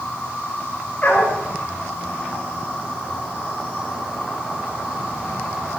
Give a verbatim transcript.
(no speech)